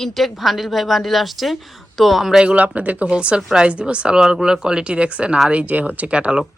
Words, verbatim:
Intact bundle by bundle আসছে, তো আমরা এগুলো আপনাদেরকে হোলসেল প্রাইস দিব। সালোয়ারগুলোর কোয়ালিটি দেখছেন, আর এই যে হচ্ছে ক্যাটালগ।